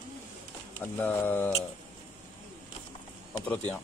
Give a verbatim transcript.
அந்த entretien.